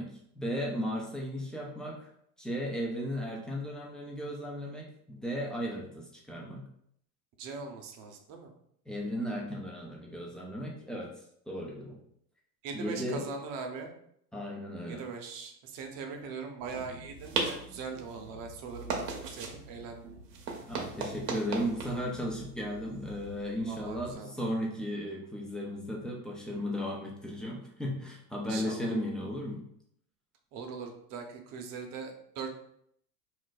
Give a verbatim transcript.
B. Mars'a iniş yapmak. C. Evrenin erken dönemlerini gözlemlemek. D. Ay haritası çıkarmak. C olması lazım değil mi? Evrenin erken dönemlerini gözlemlemek. Evet, doğruydu. yedi beş Yedi- kazandın abi. Aynen öyle. yedi beş. Seni tebrik ediyorum. Bayağı iyiydin. Güzeldi valla. Ben sorularımı çok sevdim. Eğlendim. Abi, teşekkür ederim. Bu sefer çalışıp geldim. Ee, inşallah güzel. sonraki quizlerimizde de başarımı devam ettireceğim. Haberleşelim İnşallah. yine, olur mu? Olur olur. Belki quizleri de dört